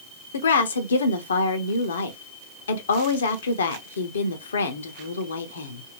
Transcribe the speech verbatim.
The grass had given the fire new life, and always after that he had been the friend of the little white hen.